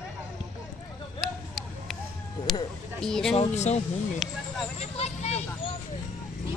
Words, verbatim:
Pessoal que são ruins.